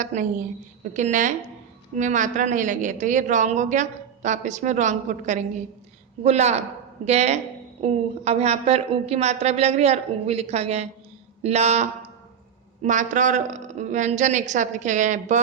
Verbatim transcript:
नहीं है क्योंकि नए में मात्रा नहीं लगी है, तो ये रॉन्ग हो गया, तो आप इसमें रॉन्ग पुट करेंगे। गुलाब गे ऊ, अब यहाँ पर ऊ की मात्रा भी लग रही है और ऊ भी लिखा गया है। ला मात्रा और व्यंजन एक साथ लिखे गए हैं। ब